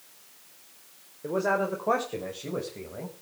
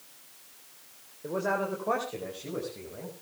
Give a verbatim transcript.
It was out of the question as she was feeling.